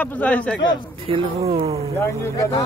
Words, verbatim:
Filho.